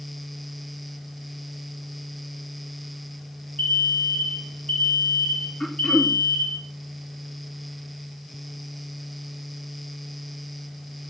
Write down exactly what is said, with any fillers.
(no speech)